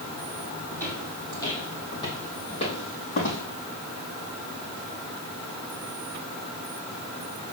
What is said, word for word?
(no speech)